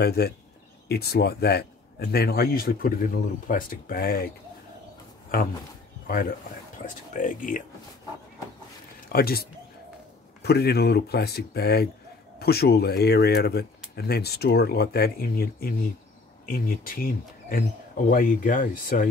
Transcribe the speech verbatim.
so that it's like that. And then I usually put it in a little plastic bag. Um, I had a, I had a plastic bag here. I just put it in a little plastic bag, push all the air out of it, and then store it like that in your in your in your tin, and away you go. So